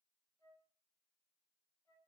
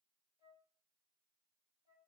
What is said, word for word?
(no speech)